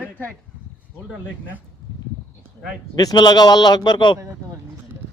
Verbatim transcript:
বিসমিল্লাহ, আল্লাহু আকবার কও।